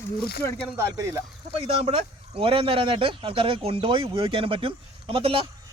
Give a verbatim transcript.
മുറിച്ച് മേടിക്കാനും താല്പര്യമില്ല. അപ്പോൾ ഇതാകുമ്പോൾ ഓരോ നേരമായിട്ട് ആൾക്കാർക്ക് കൊണ്ടുപോയി ഉപയോഗിക്കാനും പറ്റും. മാത്രമല്ല